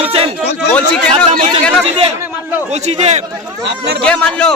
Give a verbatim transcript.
বলছি কেন বলছি যে বলছি যে আপনার কে মারলো?